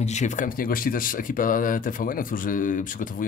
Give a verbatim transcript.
Dzisiaj w Kępnie gości też ekipa T V N, którzy przygotowują